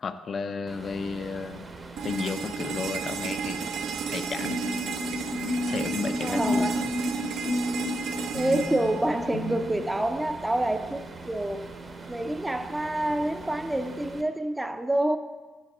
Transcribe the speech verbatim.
hoặc là gây gây nhiều các kiểu đồ ở trong cái cái cái trạng sẽ bị cái này. Thế kiểu bạn sẽ ngược với tao nhá, tao lại thích kiểu mấy cái nhạc mà liên quan đến tình yêu tình cảm rồi.